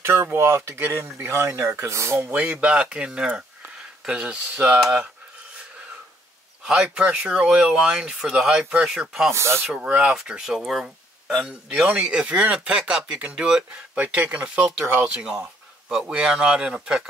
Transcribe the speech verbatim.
turbo off to get in behind there because we're going way back in there because it's uh, high pressure oil lines for the high pressure pump. That's what we're after. So we're and the only if you're in a pickup you can do it by taking the filter housing off, but we are not in a pickup.